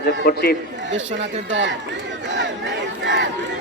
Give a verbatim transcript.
বিশ্বনাথের দল